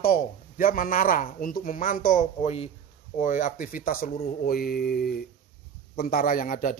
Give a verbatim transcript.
to, dia menara untuk memantau oi oi aktivitas seluruh oi tentara yang ada di